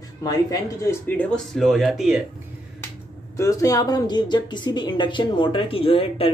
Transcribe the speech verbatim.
हमारी फैन की जो स्पीड है वो स्लो हो जाती है। तो दोस्तों यहाँ पर हम जब किसी भी इंडक्शन मोटर की जो है